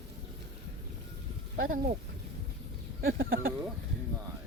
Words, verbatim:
ไปทางหมกเออง่าย